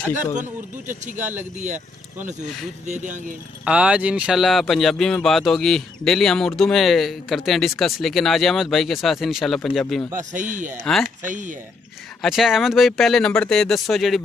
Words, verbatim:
अगर तुहानू उर्दू च अच्छी गल लगती है तो उर्दू च दे देंगे। आज इंशाल्लाह पंजाबी में बात होगी। डेली हम उर्दू में करते हैं डिस्कस, लेकिन आज अहमद भाई के साथ इंशाल्लाह पंजाबी में। बस सही है, हाँ? सही है। अच्छा अहमद भाई, पहले नंबर ते दसो जी